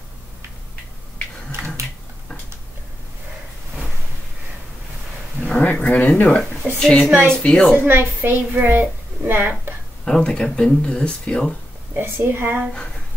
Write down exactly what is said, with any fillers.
Alright, right into it. This Champions is my, Field. This is my favorite map. I don't think I've been to this field. Yes, you have.